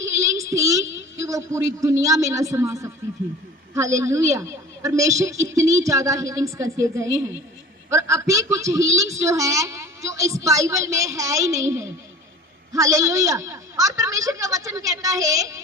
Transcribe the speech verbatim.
Feelings थी कि वो पूरी दुनिया में ना समा सकती थी। हालेलुया, परमेश्वर इतनी ज्यादा हीलिंग्स करके गए हैं। और अभी कुछ हीलिंग्स जो है जो इस बाइबल में है ही नहीं है। हालेलुया। और परमेश्वर का वचन कहता है